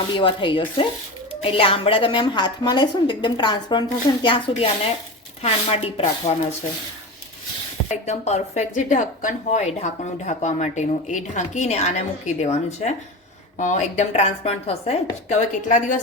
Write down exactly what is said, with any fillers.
બી એવા થઈ જશે. એટલે આંબળા તમે આમ હાથમાં લેશો ને તો એકદમ ટ્રાન્સપરન્ટ થશે ને ત્યાં સુધી આને ખાંડમાં ડીપ રાખવાના છે. એકદમ પરફેક્ટ જે ઢક્કન હોય ઢાંકણું ઢાંકવા માટેનું એ ઢાંકીને આને મૂકી દેવાનું છે. એકદમ ટ્રાન્સપરન્ટ થશે. હવે કેટલા દિવસ